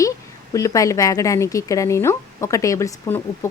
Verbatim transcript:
ఉల్లిపాయలు వేగడానికి ఇక్కడ నేను ఒక టేబుల్ స్పూన్ ఉప్పు